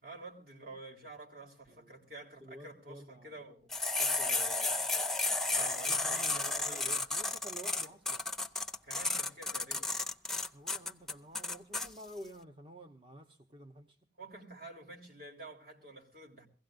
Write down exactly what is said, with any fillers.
اه الواد اللي هو شعره كده اصفر، فاكرة كده الواد فاكرة الواد توسخن كده وشكله. اه لسه عامل الموضوع ده لسه كان لوحده اصلا. كان كده تقريبا. هو انا لسه كان هو انا كنت بتعامل معاه قوي يعني، كان هو مع نفسه كده ما كانش. هو كان في حاله، ما كانش اللي دعوه بحد ولا اختلط بحد.